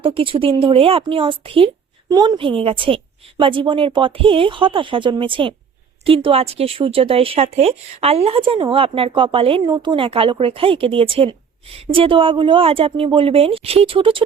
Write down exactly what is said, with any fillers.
তো কিছুদিন ধরে আপনি অস্থির, মন ভেঙে গেছে বা জীবনের পথে হতাশা জন্মেছে, কিন্তু আজকে সূর্যোদয়ের সাথে আল্লাহ যেন আপনার কপালে নতুন এক আলোক রেখা এঁকে দিয়েছেন। যে দোয়াগুলো আজ আপনি বলবেন সেই ছোট ছোট